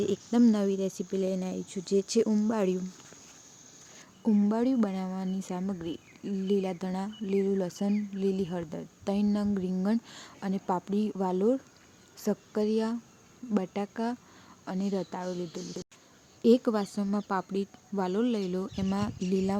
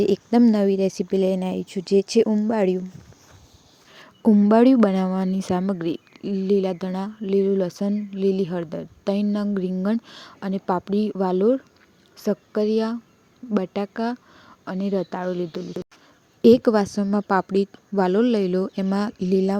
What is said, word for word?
એકદમ નવી રેસીપી લઈને આવી છું, જે છે ઉંબાડિયું. ઉંબાડિયું બનાવવાની સામગ્રી: લીલા ધાણા, લીલું લસણ, લીલી હળદર, ત્રણ નંગ રીંગણ અને પાપડી વાલોર, શક્કરિયા, બટાકા અને રતાળું લીધેલું. એક વાસણમાં પાપડી વાલોર લઈ લો. એમાં લીલા